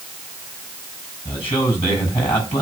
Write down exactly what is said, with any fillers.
That shows they have had plenty